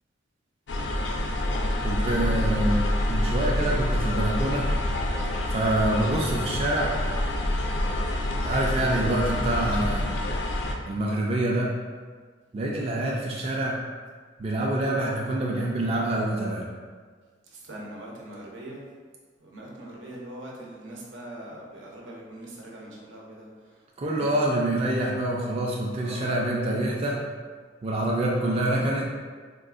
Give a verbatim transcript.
كنت من شوية كده كنت في البلكونة، فببص في الشارع، عارف يعني الوقت بتاع المغربية ده، لقيت العيال في الشارع بيلعبوا لعبة احنا كنا بنحب نلعبها أوي زمان. استنى، وقت المغربية؟ وقت المغربية اللي هو وقت الناس بقى بي- أغلبها بيكون لسه راجع من شغلها وكده. كله اه اللي بيريح بقى وخلاص، وابتدي الشارع بيبدأ يهدى والعربيات كلها ركنت،